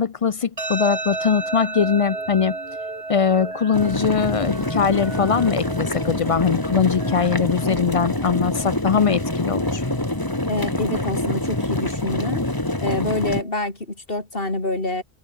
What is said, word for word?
klasik olarak böyle tanıtmak yerine hani e, kullanıcı hikayeleri falan mı eklesek acaba? Hani kullanıcı hikayeleri üzerinden anlatsak daha mı etkili olur? Ee, evet aslında çok iyi düşündün. Ee, böyle belki üç dört tane böyle